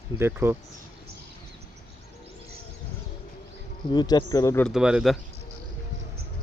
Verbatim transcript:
ਦੇਖੋ view check ਕਰੋ ਗੁਰਦੁਆਰੇ ਦਾ।